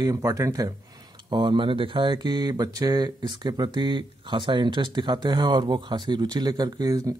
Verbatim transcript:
important है और मैंने देखा है कि बच्चे इसके प्रति खासा इंटरेस्ट दिखाते हैं और वो खासी रुचि लेकर के